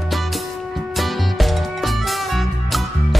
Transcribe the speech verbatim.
(no speech)